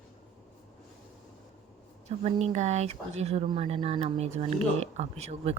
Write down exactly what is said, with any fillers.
So ಬನ್ನಿ guys, ಪೂಜೆ ಶುರು ಮಾಡೋಣ. ನಮ್ಮ ಯಜಮಾನ್ಗೆ ಆಫೀಸ್ ಹೋಗ್ಬೇಕು